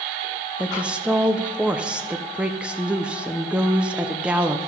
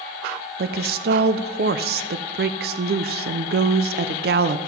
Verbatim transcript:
like a stalled horse that breaks loose and goes at a gallop